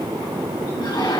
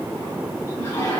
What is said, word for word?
(no speech)